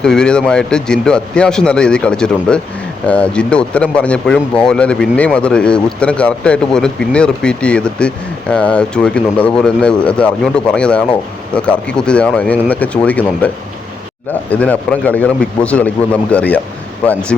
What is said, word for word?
വിപരീതമായിട്ട് ജിൻഡോ അത്യാവശ്യം നല്ല രീതിയിൽ കളിച്ചിട്ടുണ്ട്. ജിൻഡോ ഉത്തരം പറഞ്ഞപ്പോഴും മോഹൻലാൽ പിന്നെയും അത് ഉത്തരം കറക്റ്റായിട്ട് പോലും പിന്നെയും റിപ്പീറ്റ് ചെയ്തിട്ട് ചോദിക്കുന്നുണ്ട്. അതുപോലെ തന്നെ അത് അറിഞ്ഞുകൊണ്ട് പറഞ്ഞതാണോ അത് കറക്കി കുത്തിയതാണോ എന്നൊക്കെ ചോദിക്കുന്നുണ്ട്. ഇതിനപ്പുറം കളികളും ബിഗ് ബോസ് കളിക്കുമെന്ന് നമുക്കറിയാം. അപ്പോൾ അൻസി